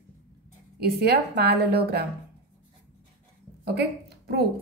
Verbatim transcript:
is a parallelogram. Okay, prove.